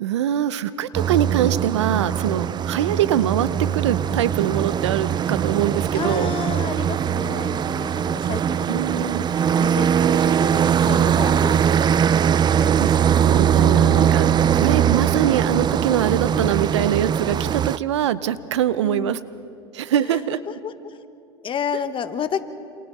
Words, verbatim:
うーん、服とかに関しては、その、流行りが回ってくるタイプのものってあるかと思うんですけあどあ、ありますね。最近みたいな、なんか、これまさにあの時のあれだったなみたいなやつが来た時は若干思います。いや、なんか、また